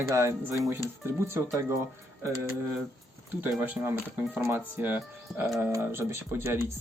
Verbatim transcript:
Zajmuje się dystrybucją tego. Tutaj właśnie mamy taką informację, żeby się podzielić